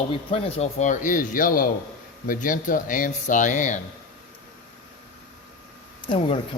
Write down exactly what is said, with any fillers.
What we've printed so far is yellow, magenta, and cyan. And we're going to come